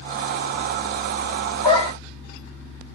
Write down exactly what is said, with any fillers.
(no speech)